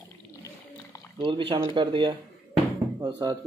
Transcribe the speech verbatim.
दूध भी शामिल कर दिया और साथ